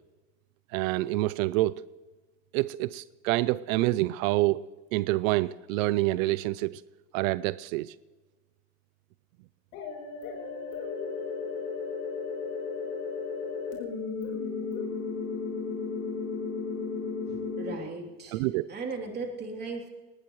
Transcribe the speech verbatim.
and emotional growth. It's it's kind of amazing how intertwined learning and relationships are at that stage. Isn't it? And another thing I